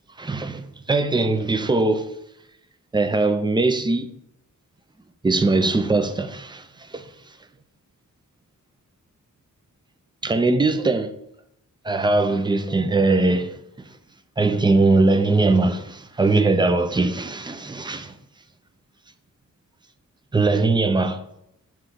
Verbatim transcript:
I think before I have Messi is my superstar. And in this time I have this thing uh, I think Lamine Yamal. Have you heard about it? Lamine Yamal.